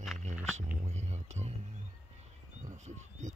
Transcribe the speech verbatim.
I hear some way out there. I don't know if we can get